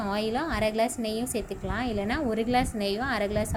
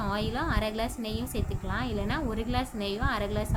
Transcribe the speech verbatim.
ஆயிலும் அரை கிளாஸ் நெய்யும் சேர்த்துக்கலாம். இல்லைனா ஒரு கிளாஸ் நெய்யும் அரை கிளாஸ்